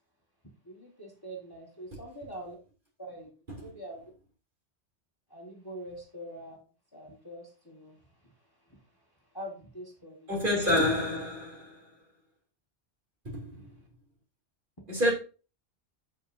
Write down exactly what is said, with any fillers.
really tasted nice. So it's something I would like to try. Maybe I'll go to an Igbo restaurant and just you know have the taste of it. Ofen salad. You said